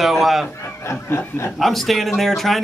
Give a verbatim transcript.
So uh, I'm standing there trying to